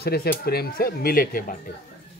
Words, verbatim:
दूसरे से प्रेम से मिले के बाटे।